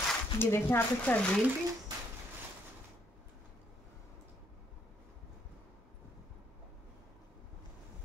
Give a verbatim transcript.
ये देखें आप इसका ग्रीन पीस,